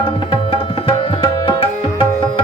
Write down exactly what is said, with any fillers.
(no speech)